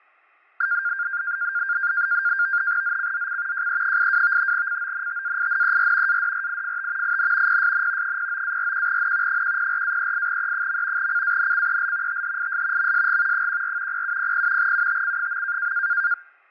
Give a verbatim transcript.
(no speech)